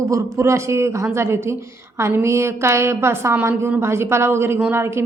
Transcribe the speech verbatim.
भरपूर अशी घाण झाली होती आणि मी काय सामान घेऊन भाजीपाला वगैरे घेऊन आले की